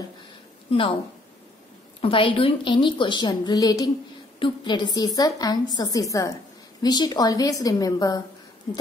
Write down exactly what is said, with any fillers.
Now, while doing any question relating to predecessor and successor, we should always remember